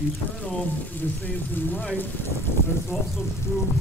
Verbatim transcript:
eternal in the saints in light, but it's also true